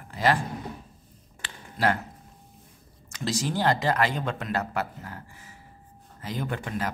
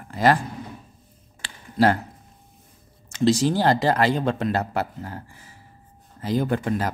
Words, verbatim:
ya. Nah, di sini ada ayo berpendapat. Nah, ayo berpendapat.